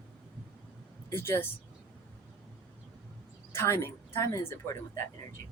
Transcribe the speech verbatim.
It's just timing. Timing is important with that energy.